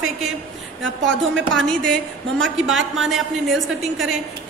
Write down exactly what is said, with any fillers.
फेंके, पौधों में पानी दें, मम्मा की बात माने, अपने नेल्स कटिंग करें।